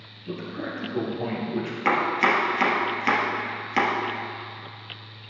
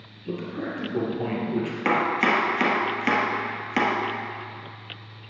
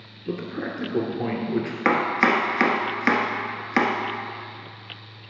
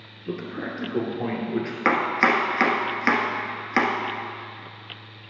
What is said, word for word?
But the practical point which